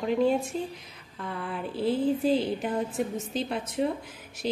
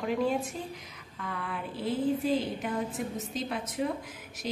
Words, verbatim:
করে নিয়েছি। আর এই যে এটা হচ্ছে বুঝতেই পারছো সেই